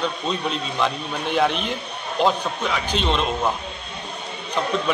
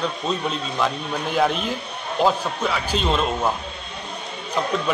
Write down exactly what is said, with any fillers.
कोई बड़ी बीमारी नहीं बनने जा रही है और सब कुछ अच्छा ही हो रहा होगा, सब कुछ